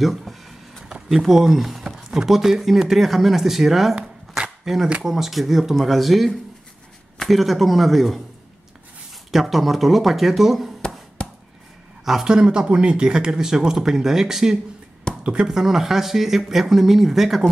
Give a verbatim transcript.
Λοιπόν, οπότε είναι τρία χαμένα στη σειρά, ένα δικό μας και δύο από το μαγαζί. Πήρα τα επόμενα δύο. Και από το αμαρτωλό πακέτο, αυτό είναι μετά από νίκη. Είχα κερδίσει εγώ στο πενήντα έξι, το πιο πιθανό να χάσει, έχουν μείνει δέκα κομμάτια.